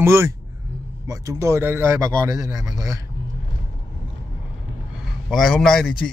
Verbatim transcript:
mươi. Bọn chúng tôi đây, đây bà con đến rồi này mọi người ơi. Và ngày hôm nay thì chị